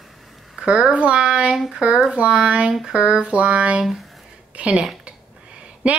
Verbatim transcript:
Curve line, curve line, curve line, connect. Now